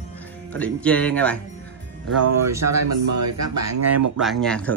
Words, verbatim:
có điểm chê nghe bạn. Rồi sau đây mình mời các bạn nghe một đoạn nhạc thử